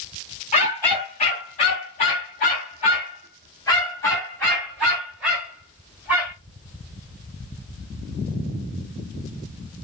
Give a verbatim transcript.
(no speech)